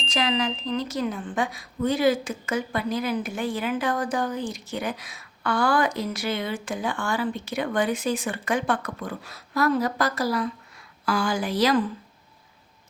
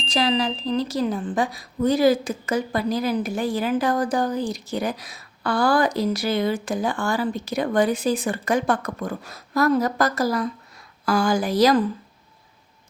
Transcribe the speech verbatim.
Channel. இன்னைக்கு நம்ம உயிரெழுத்துக்கள் பன்னிரெண்டில் இரண்டாவதாக இருக்கிற ஆ என்ற எழுத்தில் ஆரம்பிக்கிற வரிசை சொற்கள் பார்க்க போகிறோம். வாங்க பார்க்கலாம். ஆலயம்,